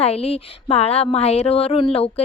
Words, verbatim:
सायली बाळा माहेरवरून लवकर